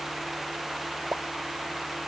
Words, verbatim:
(no speech)